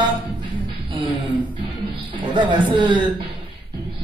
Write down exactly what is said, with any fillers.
嗯，我认为是